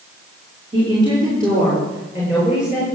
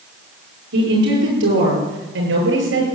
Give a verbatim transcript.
He entered the door, and nobody said